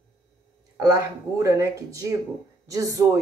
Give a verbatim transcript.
a largura, né, que digo, dezoito.